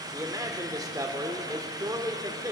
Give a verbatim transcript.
The imagined discovery is purely fictitious.